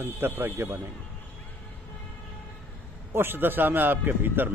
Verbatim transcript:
अंतःप्रज्ञ बनेंगे। उस दशा में आपके भीतर